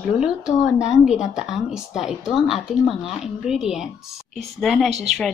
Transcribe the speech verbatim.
Luluto ng ginataang isda. Ito ang ating mga ingredients. Isda na is